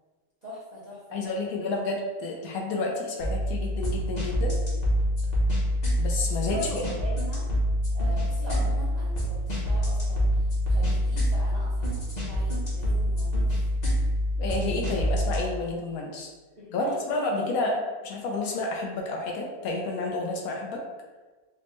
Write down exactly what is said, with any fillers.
تحفه تحفه. عايزه اقول لك ان انا بجد لحد دلوقتي سمعتها كتير جدا جدا جدا بس ما زالتش فيها. هي ايه طيب؟ اسمع ايه ماجد المهندس؟ جربت اسمع له قبل كده، مش عارفه اغنيه اسمها احبك او حاجه، تقريبا عنده اغنيه اسمها احبك.